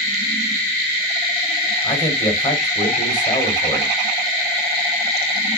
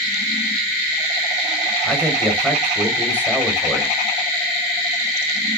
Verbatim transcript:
I think the effect would be salutary.